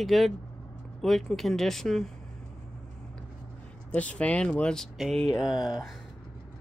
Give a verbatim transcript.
Good working condition. This fan was a uh